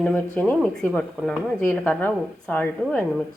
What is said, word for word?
ఎండుమిర్చిని మిక్సీ పట్టుకున్నాను, జీలకర్ర, సాల్ట్, ఎండుమిర్చి.